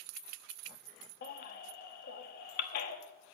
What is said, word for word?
(no speech)